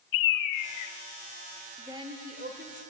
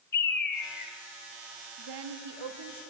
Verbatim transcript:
Then he opens